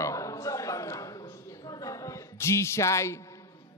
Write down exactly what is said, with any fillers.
Dzisiaj